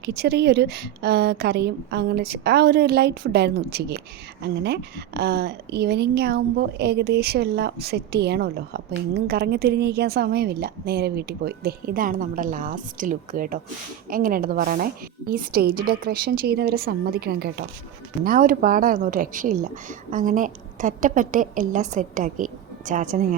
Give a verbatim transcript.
ചെറിയൊരു കറിയും അങ്ങനെ ആ ഒരു ലൈറ്റ് ഫുഡായിരുന്നു ഉച്ചയ്ക്ക്. അങ്ങനെ ഈവനിങ് ആകുമ്പോൾ ഏകദേശം എല്ലാം സെറ്റ് ചെയ്യണമല്ലോ, അപ്പോൾ എങ്ങും കറങ്ങി തിരിഞ്ഞിരിക്കാൻ സമയമില്ല, നേരെ വീട്ടിൽ പോയി. ദേ ഇതാണ് നമ്മുടെ ലാസ്റ്റ് ലുക്ക് കേട്ടോ. എങ്ങനെയുണ്ടെന്ന് പറയണേ. ഈ സ്റ്റേജ് ഡെക്കറേഷൻ ചെയ്യുന്നവരെ സമ്മതിക്കണം കേട്ടോ, പിന്നെ ആ ഒരു പാടായിരുന്നു, ഒരു രക്ഷയില്ല. അങ്ങനെ തറ്റപ്പറ്റ എല്ലാം സെറ്റാക്കി ചാച്ചനെ